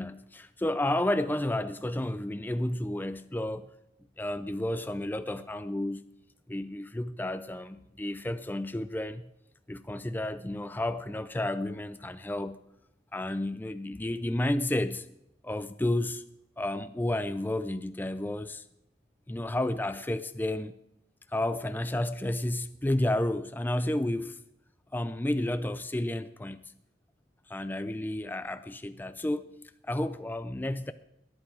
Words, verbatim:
that. So uh, over the course of our discussion, we've been able to explore um, divorce from a lot of angles. We, we've looked at um, the effects on children. We've considered, you know, how prenuptial agreements can help, and you know, the, the, the mindset of those um, who are involved in the divorce. You know how it affects them, how financial stresses play their roles, and I'll say we've um, made a lot of salient points, and I really uh, appreciate that. So I hope um, next time